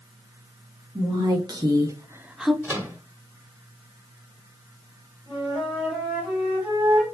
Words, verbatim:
Y key. How